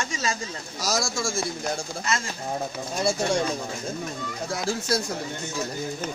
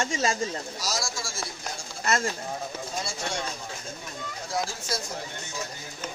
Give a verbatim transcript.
அதில்ல அதில்ல ஆடத்தோட தெரியுங்க ஆடத்தோட அதில்ல ஆடத்தோட அது அடல்சன்ஸ் சொல்லுங்க